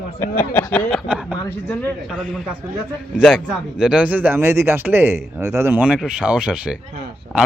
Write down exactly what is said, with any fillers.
মানুষের জন্য সারা জীবন কাজ করে যাচ্ছে। যাক, যেটা হচ্ছে যে আমি এদিকে আসলে তাদের মনে একটু সাহস আসে।